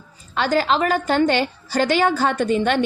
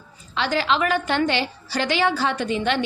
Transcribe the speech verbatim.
ಆದರೆ ಅವಳ ತಂದೆ ಹೃದಯಾಘಾತದಿಂದ